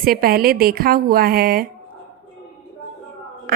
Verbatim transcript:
से पहले देखा हुआ है।